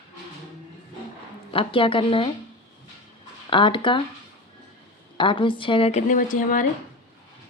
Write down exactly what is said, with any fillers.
अब क्या करना है, आठ का आठ में से छः का कितने बचे हमारे